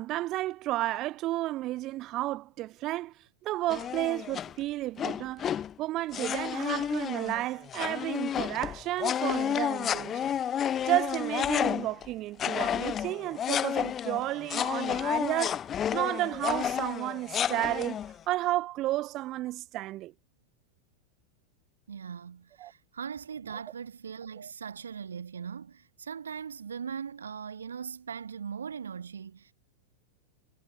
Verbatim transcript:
Sometimes I try to imagine how different the workplace would feel if a woman didn't have to analyze every interaction for herself. Just imagine walking into a meeting and focusing purely on the result, not on how someone is staring or how close someone is standing. Yeah, honestly, that would feel like such a relief, you know. Sometimes women, uh, you know, spend more energy